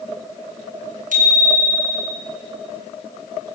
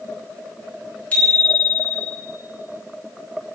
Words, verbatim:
(no speech)